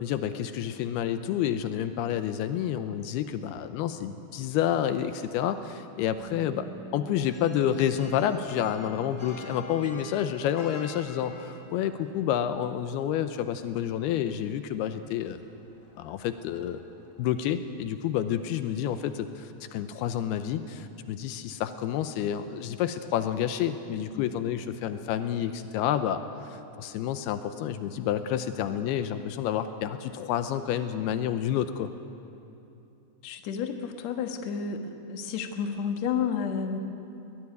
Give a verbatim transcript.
me dire: «Bah, qu'est-ce que j'ai fait de mal et tout?» et j'en ai même parlé à des amis et on me disait que, bah, non, c'est bizarre et et et après, bah, en plus, j'ai pas de raison valable, je veux dire, elle m'a vraiment bloqué, elle m'a pas envoyé de message. J'allais envoyer un message disant: «Ouais, coucou», bah, en en disant: «Ouais, tu as passé une bonne journée» et j'ai vu que, bah, j'étais, heu, bah, en fait, heu, bloqué et du coup, bah, depuis, je me dis: «En fait, c'est quand même trois ans de ma vie». Je me dis: «Si ça recommence» et je dis pas que c'est trois ans gâchés, mais du coup, étant donné que je veux faire une famille et cetera, bah, forcément, c'est important et je me dis: «Bah, la classe est terminée et j'ai l'impression d'avoir perdu trois ans quand même d'une manière ou d'une autre, quoi». Je suis désolée pour toi parce que si je comprends bien,